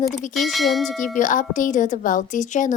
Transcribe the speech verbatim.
notification to keep you updated about this channel.